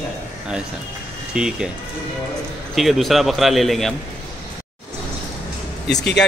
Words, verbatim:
ऐसा ठीक है ठीक है, दूसरा बकरा ले लेंगे हम। इसकी क्या